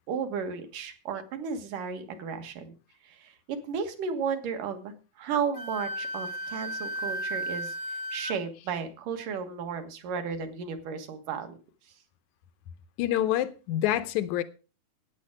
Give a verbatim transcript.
overreach or unnecessary aggression. It makes me wonder of how much of cancel culture is shaped by cultural norms rather than universal values. You know what? That's a great